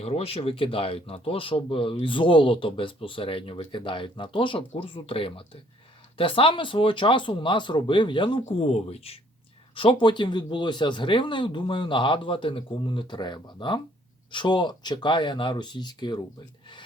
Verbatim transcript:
Гроші викидають на то, щоб і золото безпосередньо викидають на то, щоб курс утримати. Те саме свого часу у нас робив Янукович. Що потім відбулося з гривнею, думаю, нагадувати нікому не треба. Да? Що чекає на російський рубль.